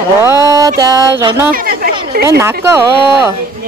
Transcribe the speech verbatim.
Ủa, cha rồi nó cái nạc có